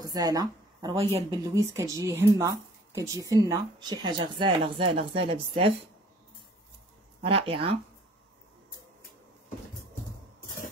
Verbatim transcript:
غزاله، روايه البلويز كتجي همه، كتجي فنه، شي حاجه غزاله غزاله غزاله بزاف، رائعه.